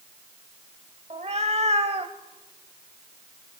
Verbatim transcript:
(no speech)